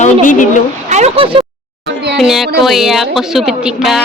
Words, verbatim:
দি দিলোঁ আৰু কচু ধুনীয়াকৈ এয়া কচু পিটিকা